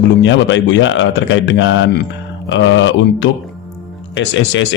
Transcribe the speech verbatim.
sebelumnya Bapak Ibu ya, uh, terkait dengan uh, untuk S S C S